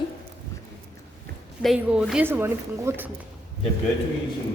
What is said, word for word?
나 이거 어디에서 많이 본 것 같은데. 야, 몇 중이신